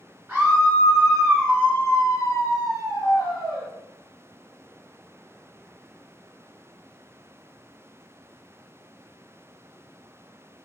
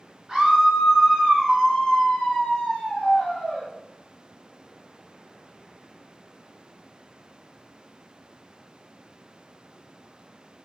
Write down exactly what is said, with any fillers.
(no speech)